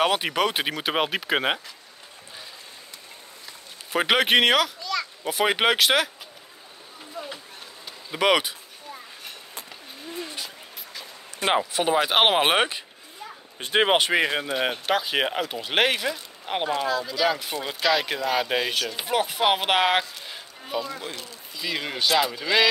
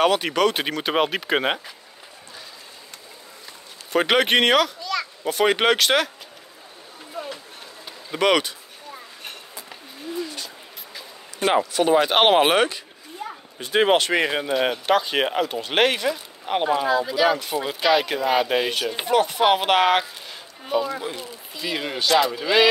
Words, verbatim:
Ja, want die boten die moeten wel diep kunnen, hè? Vond je het leuk, Junior? Ja. Wat vond je het leukste? De boot. De boot? Ja. Nou, vonden wij het allemaal leuk. Ja. Dus dit was weer een uh, dagje uit ons leven. Allemaal bedankt voor het kijken naar deze vlog van vandaag. Van vier uur zijn we er weer.